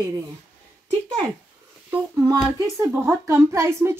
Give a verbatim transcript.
दे रहे हैं, ठीक है। तो मार्केट से बहुत कम प्राइस में